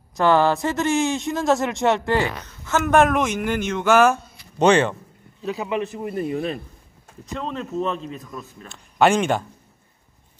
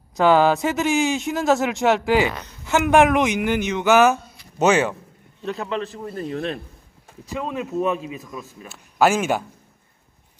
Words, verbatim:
자, 새들이 쉬는 자세를 취할 때 한 발로 있는 이유가 뭐예요? 이렇게 한 발로 쉬고 있는 이유는 체온을 보호하기 위해서 그렇습니다. 아닙니다.